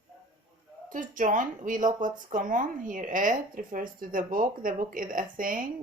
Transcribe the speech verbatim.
To join, we look what's common here. It refers to the book. The book is a thing.